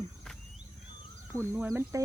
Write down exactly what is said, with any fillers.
ผุ่นหน่วยมันเต็